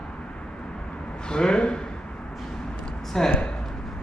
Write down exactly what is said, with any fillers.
둘, 셋.